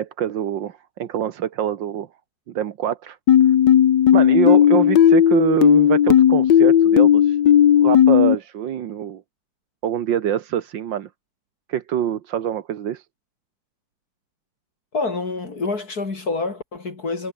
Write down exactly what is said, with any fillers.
época do, em que lançou aquela do Demo quatro. Mano, eu, eu ouvi dizer que vai ter outro concerto deles lá para junho, algum dia desses, assim, mano. O que é que tu, tu sabes alguma coisa disso? Pá, não, eu acho que já ouvi falar qualquer coisa,